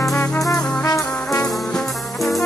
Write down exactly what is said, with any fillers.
(no speech)